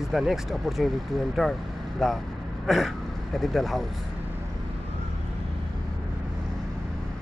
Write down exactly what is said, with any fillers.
This is the next opportunity to enter the Cathedral House.